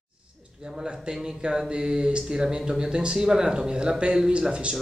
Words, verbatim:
Studiamo la tecnica di stiramento miotensiva, l'anatomia della pelvis, la fisiologia